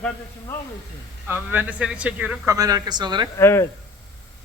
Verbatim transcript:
Kardeşim ne yapıyorsun? Abi ben de seni çekiyorum kamera arkası olarak. Evet.